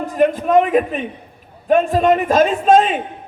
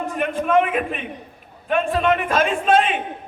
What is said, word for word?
जनसुनावणी घेतली, जनसुनावणी झालीच नाही.